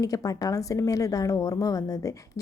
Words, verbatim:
എനിക്ക് പട്ടാളം സിനിമയിൽ ഇതാണ് ഓർമ്മ വന്നത്.